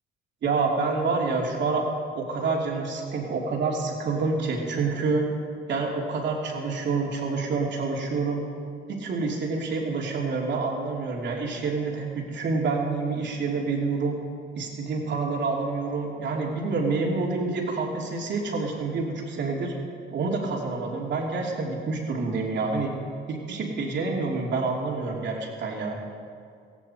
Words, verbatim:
Ya ben var ya şu ara o kadar canım sıkkın, o kadar sıkıldım ki çünkü yani o kadar çalışıyorum, çalışıyorum, çalışıyorum. Bir türlü istediğim şeye ulaşamıyorum. Ben anlamıyorum ya. İş yerinde de bütün benliğimi iş yerine veriyorum. İstediğim paraları alamıyorum. Yani bilmiyorum memur olayım diye K P S S'ye çalıştım bir buçuk senedir. Onu da kazanamadım. Ben gerçekten bitmiş durumdayım ya. Hani hiçbir şey beceremiyor muyum? Ben anlamıyorum gerçekten ya.